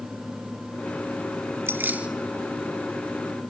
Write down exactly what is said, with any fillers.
(no speech)